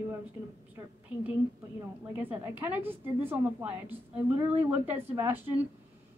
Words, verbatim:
I was gonna start painting, but you know, like I said, I kind of just did this on the fly. I just, I literally looked at Sebastian